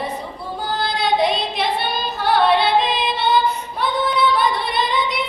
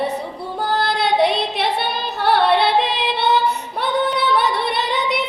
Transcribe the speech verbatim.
ಸುಕುಮಾರ ದೈತ್ಯ ಸಂಹಾರ ದೇವ ಮಧುರ ಮಧುರ ರತಿ